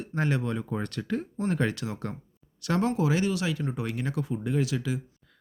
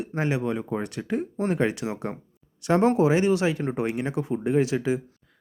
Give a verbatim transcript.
നല്ലപോലെ കുഴച്ചിട്ട് ഒന്ന് കഴിച്ച് നോക്കാം. സംഭവം കുറേ ദിവസമായിട്ടുണ്ട് കേട്ടോ ഇങ്ങനെയൊക്കെ ഫുഡ് കഴിച്ചിട്ട്.